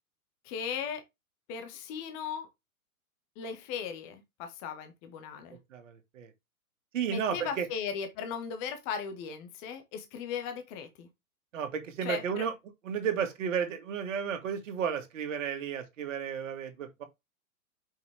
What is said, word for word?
Che persino le ferie passava in tribunale. Aspettava le fe sì, no, Metteva perché ferie per non dover fare udienze e scriveva decreti. No, perché sembra che ceh per uno u uno debba scrivere de uno cosa ci vuole a scrivere lì, a scrivere vabbè due pa